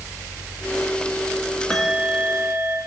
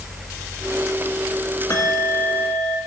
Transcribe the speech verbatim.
(no speech)